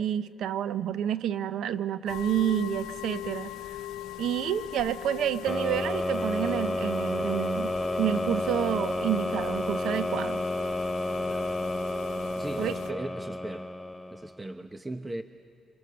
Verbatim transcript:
lista, o a lo mejor tienes que llenar alguna planilla, etcétera. Y ya después de ahí te nivelan y te ponen en el, en el, en el curso indicado, el curso adecuado. Sí, eso ¿Oíste? espero, eso espero, eso espero, porque siempre